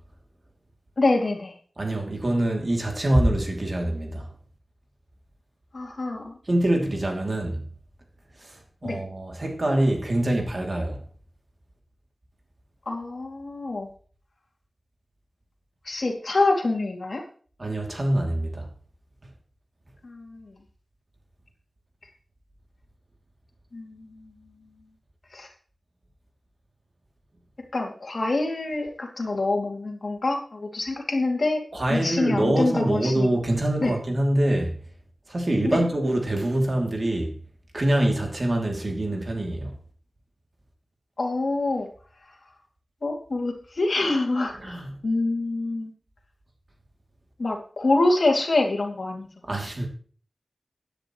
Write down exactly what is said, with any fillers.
네네네. 아니요, 이거는 이 자체만으로 즐기셔야 됩니다. 아하. 힌트를 드리자면은 네. 어, 색깔이 굉장히 밝아요. 어, 혹시 차 종류인가요? 아니요, 차는 아닙니다. 음, 음, 약간 과일 같은 거 넣어 먹는 건가? 라고도 생각했는데 믹싱이 과일을 안 넣어서 된다고 먹어도 하시니까. 괜찮을 것 네. 같긴 한데 사실 네. 일반적으로 대부분 사람들이 그냥 이 자체만을 즐기는 편이에요. 어, 어, 뭐지? 음, 막 고로쇠 수액 이런 거 아니죠? 아니,